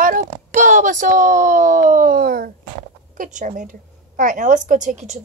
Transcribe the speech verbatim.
Got a Bulbasaur! Good Charmander. Alright, now let's go take you to